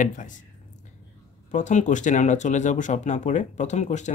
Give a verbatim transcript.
Advice. প্রথম question আমরা চলে যাব সব না পড়ে। প্রথম কোশ্চেন